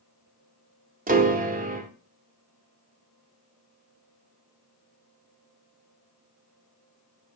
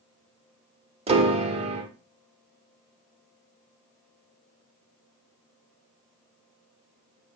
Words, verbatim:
(no speech)